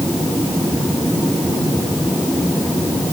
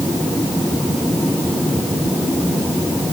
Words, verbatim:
(no speech)